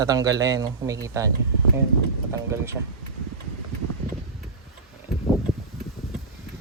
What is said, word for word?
Natanggal na yan, no? Kumikita nyo. Ayan, natanggal siya.